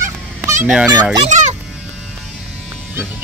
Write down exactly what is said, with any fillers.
नियाने आ गए।